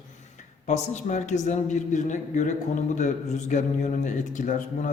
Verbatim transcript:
Basınç merkezlerinin birbirine göre konumu da rüzgarın yönünü etkiler. Buna